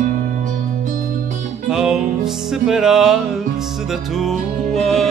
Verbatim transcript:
ao separar-se da tua